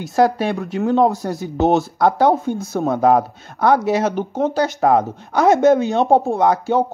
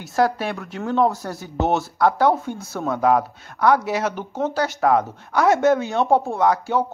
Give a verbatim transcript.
De setembro de mil novecentos e doze até o fim de seu mandato, a Guerra do Contestado, a rebelião popular que ocorreu